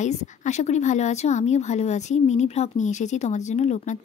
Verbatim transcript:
Guys, আশা করি ভালো আছো, আমিও ভালো আছি। মিনি ব্লগ নিয়ে এসেছি তোমাদের জন্য লোকনাথ